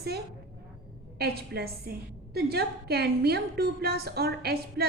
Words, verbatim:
से, H plus से। तो जब कैडमियम टू प्लस और H प्लस